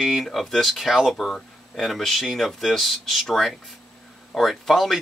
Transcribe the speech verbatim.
of this caliber and a machine of this strength. All right, follow me